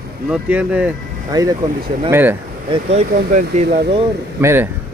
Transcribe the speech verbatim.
No tiene aire acondicionado. Mire. Estoy con ventilador. Mire.